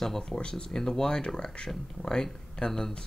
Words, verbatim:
sum of forces in the y direction, right? And then